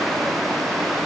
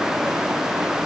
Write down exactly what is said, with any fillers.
(no speech)